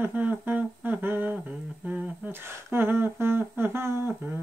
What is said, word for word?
Mm-hmm.